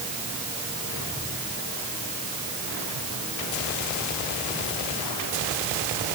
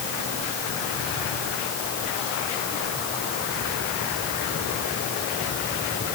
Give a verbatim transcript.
(no speech)